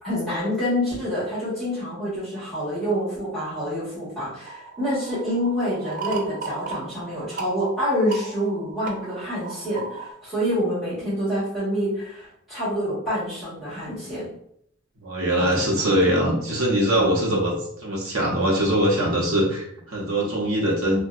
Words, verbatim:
很难根治的，它就经常会就是好了又复发，好了又复发。那是因为人类的脚掌上面有超过二十五万个汗腺，所以我们每天都在分泌差不多有半升的汗腺。哦，原来是这样。其实你知道我是怎么这么想的吗？其实我想的是很多中医的针